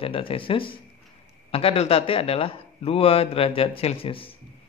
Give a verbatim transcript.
derajat Celcius, maka delta T adalah dua derajat Celcius.